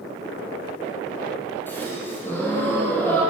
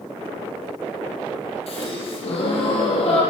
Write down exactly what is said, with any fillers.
(no speech)